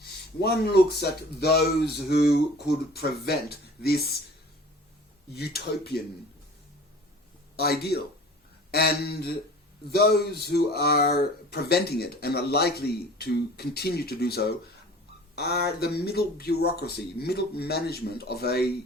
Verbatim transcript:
One looks at those who could prevent this utopian ideal, and those who are preventing it and are likely to continue to do so are the middle bureaucracy, middle management of a